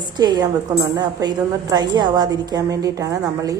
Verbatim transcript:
Rest ചെയ്യാൻ വെക്കുന്നുണ്ട്. അപ്പോൾ ഇതൊന്ന് ഡ്രൈ ആവാതിരിക്കാൻ വേണ്ടിയിട്ടാണ് നമ്മൾ ഈ